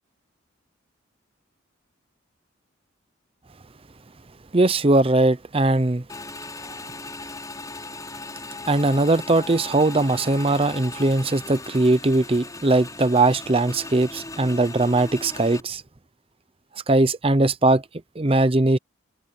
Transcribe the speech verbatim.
Yes, you are right. And and another thought is how the Masai Mara influences the creativity, like the vast landscapes and the dramatic skies, skies and a spark i- imagination